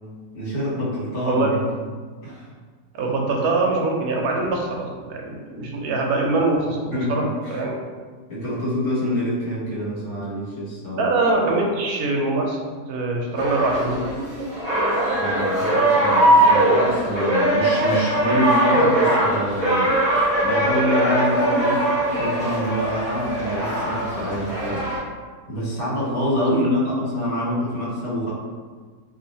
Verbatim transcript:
مش أنا بطّلتها والله برضه. لو بطّلتها مش ممكن يعني، وبعدين باخسر أصلًا، يعني مش يعني هابقى إدمان وخس وخسارة، فاهم؟ أنت نطّيت مثلًا ليميت كام كده مثلًا على الchess لا، أو لا، أنا ما كمّلتش ممارسة شطرنج أربع سنين. آه، أربع سنين بس كويس، ومش مش مُمِل معاك والّا الموضوع اللي هو عادي فيه fun fun اللي هو ألعب بس أخسر عادي عادي، بس ساعات باتغاظ أوي إن أنا أصلًا أنا عملت في مكسب وخ